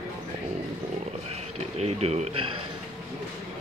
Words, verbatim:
Oh boy, did they do it.